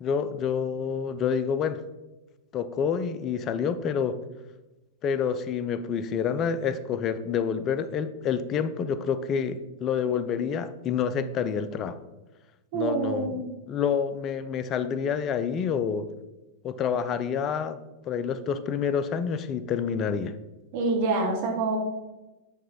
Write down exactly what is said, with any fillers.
Yo, yo, yo digo, bueno, tocó y, y salió, pero, pero si me pusieran a escoger devolver el, el tiempo, yo creo que lo devolvería y no aceptaría el trabajo. No, no, lo, me, me saldría de ahí o, o trabajaría por ahí los dos primeros años y terminaría. Y ya, o sea, como